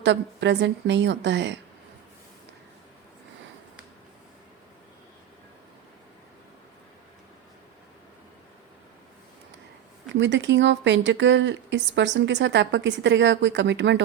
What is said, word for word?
तब प्रेजेंट नहीं होता है। With the king of pentacle, इस पर्सन के साथ आपका किसी तरह का कोई कमिटमेंट